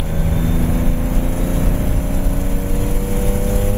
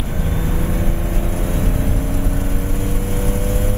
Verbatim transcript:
(no speech)